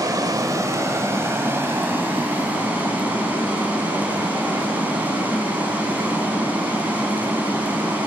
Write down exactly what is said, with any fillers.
(no speech)